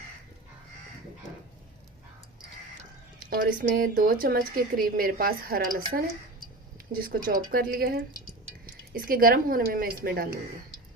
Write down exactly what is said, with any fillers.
और इसमें दो चम्मच के करीब मेरे पास हरा लहसुन है जिसको चॉप कर लिया है। इसके गर्म होने में मैं इसमें डालूंगी।